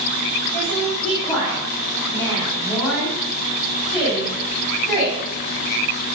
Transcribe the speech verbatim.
Listen, be quiet. Now, one, two, three.